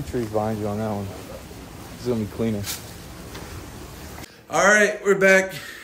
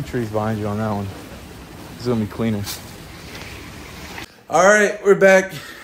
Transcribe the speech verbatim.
Trees behind you on that one. It's gonna be cleaner. All right, we're back.